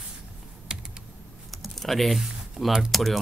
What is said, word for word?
red mark করি